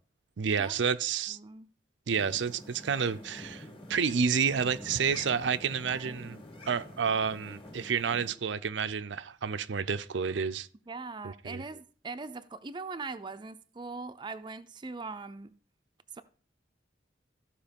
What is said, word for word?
Yeah, so that's Mm. yeah, so it's it's kind of pretty easy, I'd like to say. So I can imagine, or um, if you're not in school, I can imagine how much more difficult it is for Yeah, it sure. is it is difficult. Even when I was in school, I went to um so